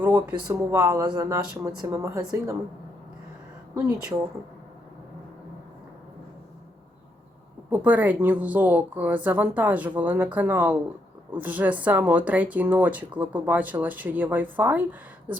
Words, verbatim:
В Європі сумувала за нашими цими магазинами. Ну нічого. Попередній влог завантажувала на канал вже саме о третій ночі, коли побачила, що є Wi-Fi з